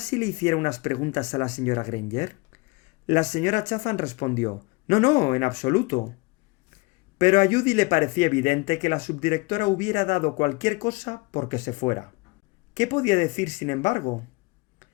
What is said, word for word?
si le hiciera unas preguntas a la señora Granger? La señora Chatham respondió: «No, no, en absoluto». Pero a Judy le parecía evidente que la subdirectora hubiera dado cualquier cosa porque se fuera. ¿Qué podía decir, sin embargo?